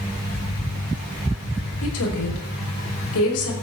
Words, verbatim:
He took it, gave some